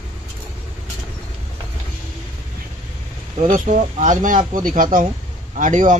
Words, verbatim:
तो दोस्तों आज मैं आपको दिखाता हूँ ऑडियो